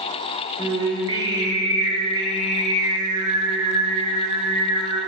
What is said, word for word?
(no speech)